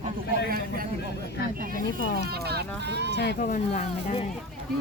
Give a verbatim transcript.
อันนี้พอพอแล้วเนาะใช่เพราะมันวางไม่ได้